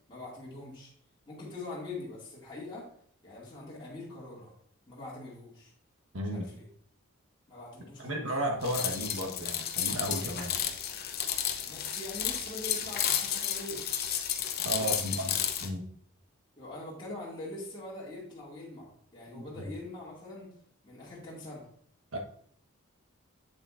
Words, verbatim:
ما بعتمدهمش. ممكن تزعل مني بس الحقيقه يعني مثلا عندك امير كرارة ما بعتمدهوش، مش عارف امم ليه، ما بعتمدوش امير كرارة خالص. يعتبر قديم برضه، يعني قديم قوي كمان. بس يعني لسه بيطلع في حاجه غريبة. اه ما- مم. يبقى انا بتكلم على اللي لسه بدأ يطلع ويلمع، يعني هو بدأ مم. يلمع مثلا من اخر كام سنه.